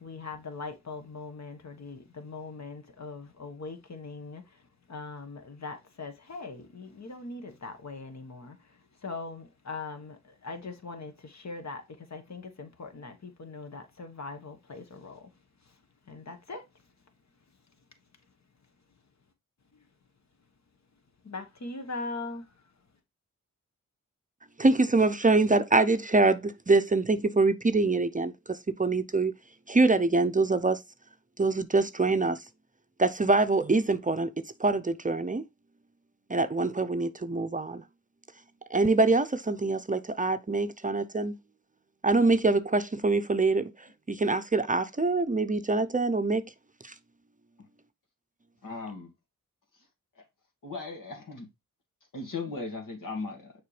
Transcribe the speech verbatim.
we have the light bulb moment, or the, the moment of awakening um, that says, hey, you, you don't need it that way anymore. So um, I just wanted to share that because I think it's important that people know that survival plays a role. And that's it. Back to you, Val. Thank you so much for sharing that. I did share this, and thank you for repeating it again, because people need to hear that again. Those of us, those who just join us, that survival is important. It's part of the journey. And at one point, we need to move on. Anybody else have something else would like to add? Meg, Jonathan? I know, Mick, you have a question for me for later. You can ask it after, maybe Jonathan or Mick. Um, well, in some ways, I think I might,